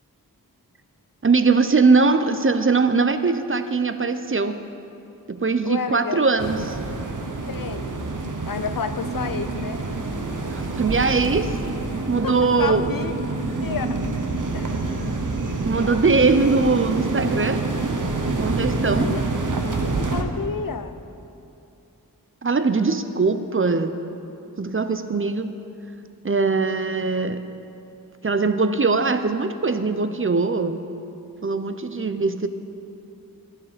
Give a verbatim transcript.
Amiga, você não, você você não, não vai acreditar quem apareceu depois de Ué, amiga, quatro anos. quem? Ai, vai falar que foi sua ex, né? A minha ex mudou, Sabia! mandou D M no Instagram, uma questão. Sabia! Ela pediu desculpa por tudo que ela fez comigo. É, que ela já me bloqueou, ela fez um monte de coisa, me bloqueou, falou um monte de besteira.